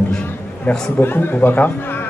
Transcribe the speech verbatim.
Merci beaucoup, Boubacar.